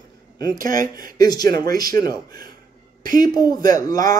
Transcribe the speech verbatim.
Okay? It's generational. People that lie